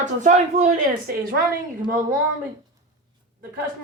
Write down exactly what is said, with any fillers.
It's on starting fluid and it stays running. You can mow the lawn with the customer.